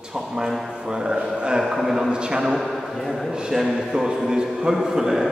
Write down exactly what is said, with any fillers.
Top man for uh, coming on the channel, yeah, sharing your thoughts with us. Hopefully